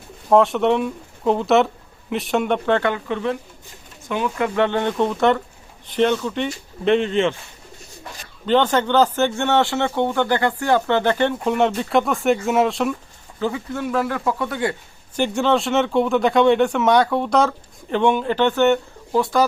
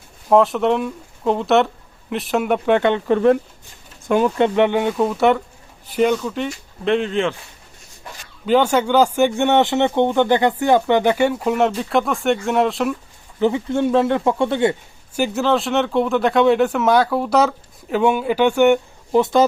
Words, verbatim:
অসাধারণ কবুতর, নিঃসন্দেহে আপনারা কালেক্ট করবেন। চমৎকার ব্লাডলাইনের কবুতর, শিয়ালকুটি বেবি বিয়ার। বিয়ার্স একজোড়া সেক জেনারেশনের কবুতর দেখাচ্ছি, আপনারা দেখেন। খুলনার বিখ্যাত সেক জেনারেশন রফিক পিজন ব্র্যান্ডের পক্ষ থেকে সেক জেনারেশনের কবুতর দেখাবো। এটা হচ্ছে মায়া কবুতর এবং এটা হচ্ছে ওস্তাদ